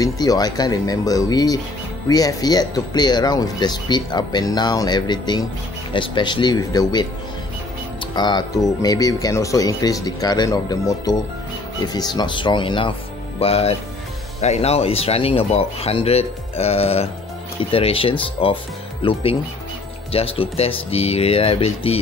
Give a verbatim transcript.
twenty, or I can't remember. We we have yet to play around with the speed up and down, everything, especially with the weight. Uh, to maybe we can also increase the current of the motor if it's not strong enough. But right now it's running about one hundred uh, iterations of looping just to test the reliability